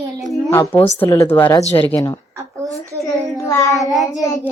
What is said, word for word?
అపోస్తలుల ద్వారా జరిగెను.